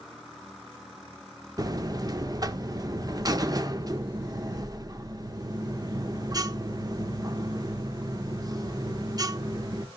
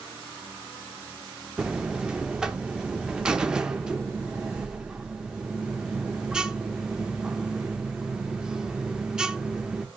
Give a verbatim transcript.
(no speech)